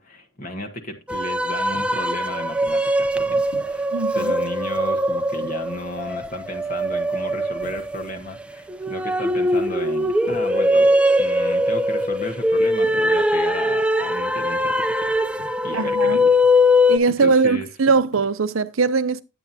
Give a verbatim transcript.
Imagínate que les dan un problema de matemáticas, por ejemplo. Entonces los niños como que ya no, no están pensando en cómo resolver el problema, sino que están pensando en, ah, bueno, mmm, tengo que resolver ese problema, te lo voy a pegar a, a una inteligencia artificial y a ver qué me dice. Y ya se vuelven Entonces, flojos, o sea, pierden es-